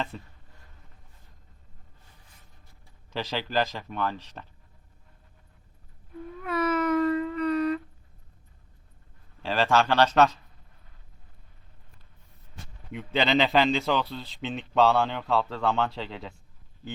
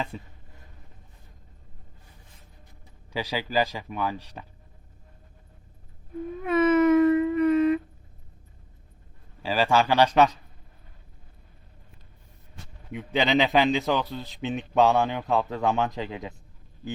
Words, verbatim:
Teşekkürler şef mühendisler. Evet arkadaşlar. Yüklerin efendisi otuz üç binlik bağlanıyor, kalktığı zaman çekeceğiz.